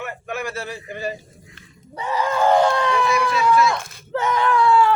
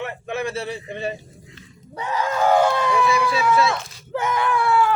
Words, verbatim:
Dale, vete, vete, vete.